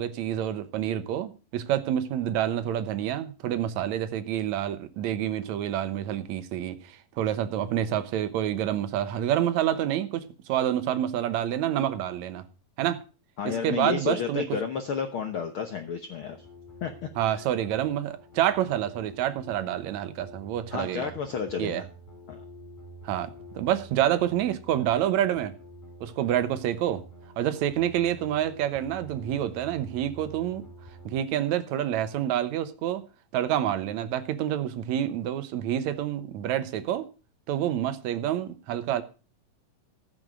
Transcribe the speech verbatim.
चीज़ और पनीर को। इसके बाद तुम इसमें डालना थोड़ा धनिया, थोड़े मसाले जैसे कि लाल देगी मिर्च हो गई, लाल मिर्च हल्की सी, थोड़ा सा तो अपने हिसाब से कोई गरम मसाला, गरम मसाला तो नहीं, कुछ स्वाद अनुसार मसाला डाल लेना, नमक डाल लेना, है ना। हाँ यार, इसके मैं बाद यही सोच बस रहा था तुम्हें कुछ, गरम मसाला कौन डालता सैंडविच में यार। हाँ सॉरी गरम मसा- चाट मसाला, सॉरी चाट मसाला डाल लेना हल्का सा, वो अच्छा हाँ लगेगा। चाट मसाला ये चलेगा। है। हाँ हाँ तो बस ज़्यादा कुछ नहीं, इसको अब डालो ब्रेड में, उसको ब्रेड को सेको। और जब सेकने के लिए तुम्हारे क्या करना, तो घी होता है ना, घी को तुम घी के अंदर थोड़ा लहसुन डाल के उसको तड़का मार लेना, ताकि तुम जब उस घी जब उस घी से तुम ब्रेड सेको तो वो मस्त एकदम हल्का